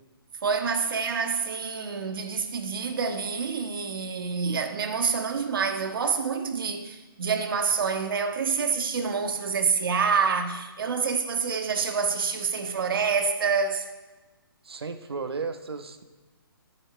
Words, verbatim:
Foi uma cena assim de despedida ali e me emocionou demais. Eu gosto muito de, de animações, né? Eu cresci assistindo Monstros S A. Eu não sei se você já chegou a assistir o Sem Florestas. Sem Florestas,